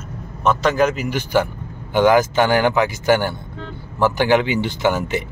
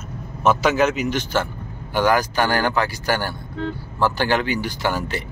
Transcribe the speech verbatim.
మొత్తం కలిపి హిందుస్థాన్, రాజస్థాన్ అయినా పాకిస్తాన్ అయినా మొత్తం కలిపి హిందుస్థాన్ అంతే.